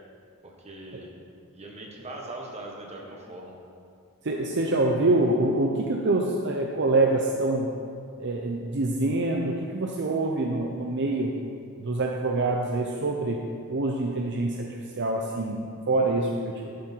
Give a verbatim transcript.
porque ia meio que vazar os dados, né, de alguma forma. Você já ouviu o, o que, que os teus é, colegas estão é, dizendo, o que, que você ouve no, no meio dos advogados aí sobre o uso de inteligência artificial, assim, fora isso que eu te